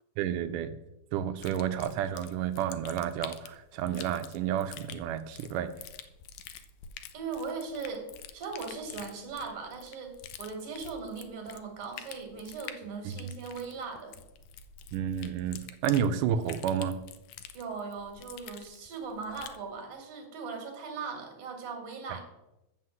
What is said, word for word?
对对对，就所以我炒菜的时候就会放很多辣椒、小米辣、尖椒什么的，用来提味。因为我也是，虽然我是喜欢吃辣吧，但是我的接受能力没有那么高，所以每次我只能吃一些微辣的。嗯嗯，那你有试过火锅吗？有有就有试过麻辣锅吧，但是对我来说太辣了，要叫微辣。